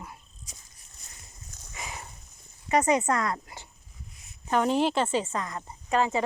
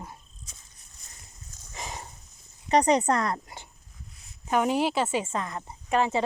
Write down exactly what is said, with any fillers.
เกษตรศาสตร์แถวนี้เกษตรศาสตร์กำลังจะ